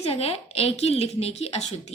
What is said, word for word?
जगह एक ही लिखने की अशुद्धि।